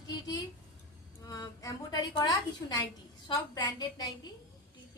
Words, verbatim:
Embroidery করা কিছু nightie, সব ব্র্যান্ডেড নাইটি।